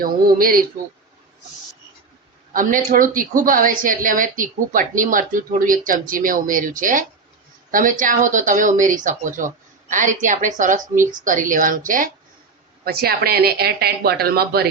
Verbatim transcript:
હું ઉમેરીશું. અમને થોડું તીખું ભાવે છે એટલે અમે તીખું પટની મરચું થોડું એક ચમચી મેં ઉમેર્યું છે. તમે ચાહો તો તમે ઉમેરી શકો છો. આ રીતે આપણે સરસ મિક્સ કરી લેવાનું છે. પછી આપણે એને એર ટાઈટ બોટલમાં ભરી